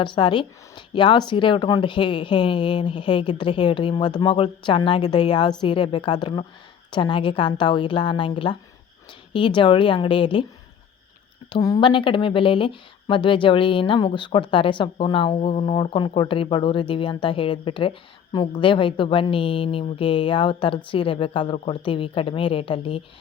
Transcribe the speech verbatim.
ಸಾರಿ ಯಾವ ಸೀರೆ ಉಟ್ಕೊಂಡು ಹೇಗಿದ್ರೆ ಹೇಳ್ರಿ, ಮದುಮಗಳು ಚೆನ್ನಾಗಿದ್ರೆ ಯಾವ ಸೀರೆ ಬೇಕಾದ್ರೂ ಚೆನ್ನಾಗಿ ಕಾಣ್ತಾವೆ, ಇಲ್ಲ ಅನ್ನಂಗಿಲ್ಲ. ಈ ಜವಳಿ ಅಂಗಡಿಯಲ್ಲಿ ತುಂಬಾ ಕಡಿಮೆ ಬೆಲೆಯಲ್ಲಿ ಮದುವೆ ಜವಳಿನ ಮುಗಿಸ್ಕೊಡ್ತಾರೆ. ಸ್ವಲ್ಪ ನಾವು ನೋಡ್ಕೊಂಡು ಕೊಡ್ರಿ, ಬಡವರಿದ್ದೀವಿ ಅಂತ ಹೇಳಿದ್ಬಿಟ್ರೆ ಮುಗ್ದೇ ಹೋಯ್ತು. ಬನ್ನಿ, ನಿಮಗೆ ಯಾವ ಥರದ ಸೀರೆ ಬೇಕಾದರೂ ಕೊಡ್ತೀವಿ ಕಡಿಮೆ ರೇಟಲ್ಲಿ.